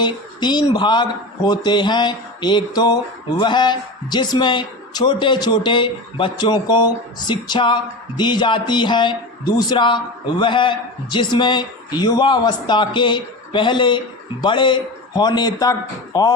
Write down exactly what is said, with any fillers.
तीन भाग होते हैं। एक तो वह जिसमें छोटे छोटे बच्चों को शिक्षा दी जाती है, दूसरा वह जिसमें युवावस्था के पहले बड़े होने तक और